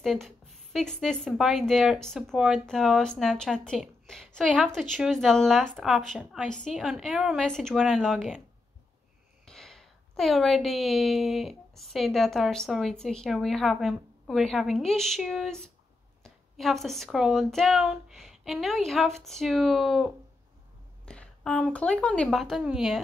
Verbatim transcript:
that fix this by their support uh, Snapchat team. So you have to choose the last option. I see an error message when I log in. They already say that are sorry to hear we have we're having issues. You have to scroll down, and now you have to um, click on the button yes.